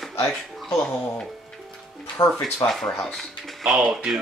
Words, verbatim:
I hold on, hold on. Perfect spot for a house. Oh, dude.